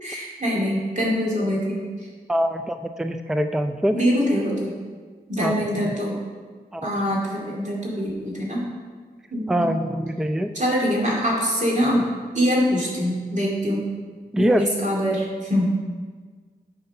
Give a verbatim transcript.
नहीं, नहीं, कन्फ्यूज़ हो गई थी। हाँ, Amitabh Bachchan is correct answer. Veeru थे वो तो। हाँ, धर्मेंद्र तो हाँ, हाँ, धर्मेंद्र तो वीरू थे ना? हाँ, वो भी सही है। चलो ठीक है, मैं आपसे ना ईयर पूछती हूँ, देखती हूँ ईयर? मूवीज़ का अगर